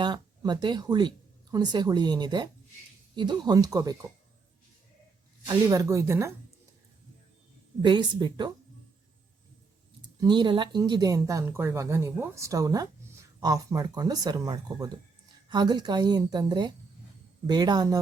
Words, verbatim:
ಮತ್ತು ಹುಳಿ ಹುಣಸೆ ಹುಳಿ ಏನಿದೆ ಇದು ಹೊಂದ್ಕೋಬೇಕು. ಅಲ್ಲಿವರೆಗೂ ಇದನ್ನು ಬೇಯಿಸ್ಬಿಟ್ಟು ನೀರೆಲ್ಲ ಇಂಗಿದೆ ಅಂತ ಅಂದ್ಕೊಳ್ಳುವಾಗ ನೀವು ಸ್ಟವ್ನ ಆಫ್ ಮಾಡಿಕೊಂಡು ಸರ್ವ್ ಮಾಡ್ಕೋಬೋದು. ಹಾಗಲಕಾಯಿ ಅಂತಂದರೆ ಬೇಡ ಅನ್ನೋ